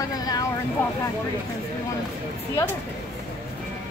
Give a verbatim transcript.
An hour in the ball factory because we want to see other things.